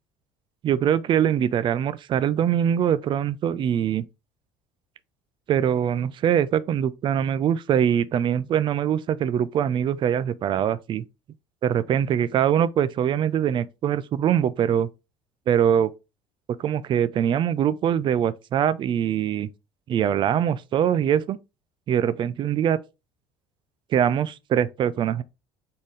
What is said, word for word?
Yo creo que lo invitaré a almorzar el domingo de pronto y, pero no sé, esa conducta no me gusta y también pues no me gusta que el grupo de amigos se haya separado así de repente, que cada uno pues obviamente tenía que coger su rumbo, pero, pero fue como que teníamos grupos de WhatsApp y, y hablábamos todos y eso, y de repente un día quedamos tres personas.